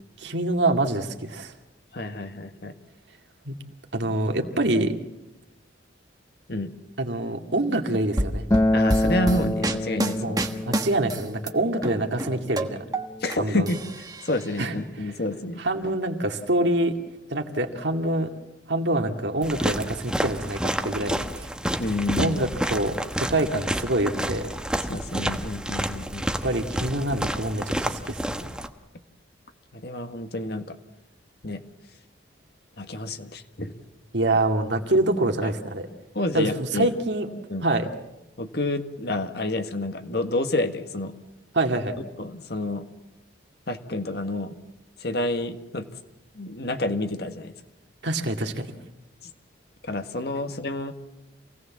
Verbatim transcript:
君の名はマジで好きです。はいはいはいはい。あの、やっぱり、うん。あの、音楽がいいですよね。ああ、それはもうね、間違いないですもう、ね。間違いないですよ。なんか音楽で泣かせに来てるみたいな。どんどん。そうですね。うん、そうですね。半分なんかストーリーじゃなくて、半分、半分はなんか音楽で泣かせに来てるんじゃないかってぐらい、うん。音楽と世界観がすごい良くて、そうですね。やっぱり君の名は僕もめちゃくちゃ好きです。あれは本当になんか、ね、泣けますよね。いやーもう泣けるどころじゃないですね、あれ。当時、だって最近、うん、はい。僕ら、あれじゃないですか、なんか同、同世代というか、その、はいはいはい。その、たっくんとかの世代の中で見てたじゃないですか。確かに確かに。から、その、それも、